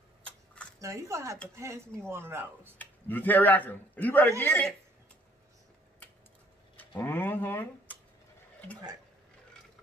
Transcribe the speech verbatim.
Now you're gonna have to pass me one of those. The teriyaki. You better get it. Mm-hmm. Okay.